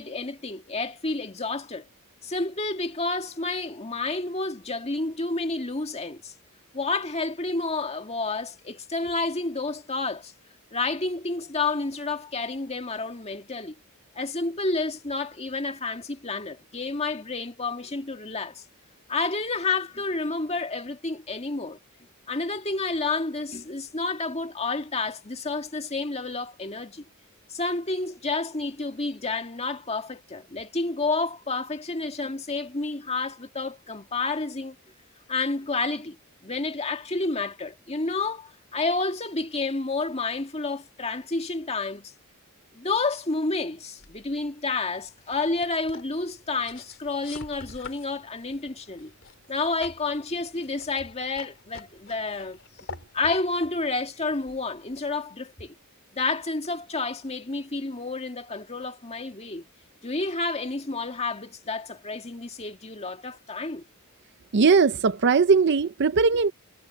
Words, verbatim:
anything, yet feel exhausted, simple because my mind was juggling too many loose ends. What helped me more was externalizing those thoughts, writing things down instead of carrying them around mentally. A simple list, not even a fancy planner, gave my brain permission to relax. I didn't have to remember everything anymore. Another thing I learned, this is not about all tasks deserves the same level of energy. Some things just need to be done, not perfected. Letting go of perfectionism saved me hours without comparison and quality when it actually mattered. You know, I also became more mindful of transition times, those moments between tasks. Earlier, I would lose time scrolling or zoning out unintentionally. Now I consciously decide where, where, where I want to rest or move on instead of drifting. That sense of choice made me feel more in the control of my way. Do you have any small habits that surprisingly saved you a lot of time? Yes, surprisingly, preparing